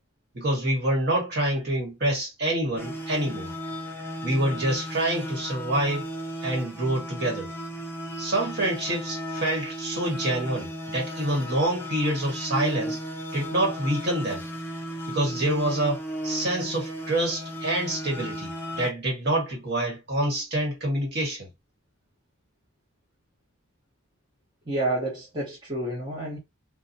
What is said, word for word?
because we were not trying to impress anyone anymore. We were just trying to survive and grow together. Some friendships felt so genuine that even long periods of silence did not weaken them, because there was a sense of trust and stability that did not require constant communication. Yeah, that's that's true, you know. And